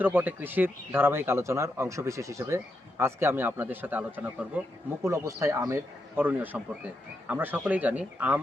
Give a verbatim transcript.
চিত্রপটে কৃষির ধারাবাহিক আলোচনার অংশবিশেষ হিসেবে আজকে আমি আপনাদের সাথে আলোচনা করব মুকুল অবস্থায় আমের করণীয় সম্পর্কে। আমরা সকলেই জানি আম